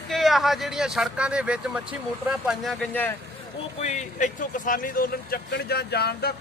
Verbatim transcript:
कि आह जिहड़ियां सड़कां दे विच मच्छी मोटरां पाईयां गईयां, वो कोई इत्थों किसानी अंदोलन चक्कण जां जाण दा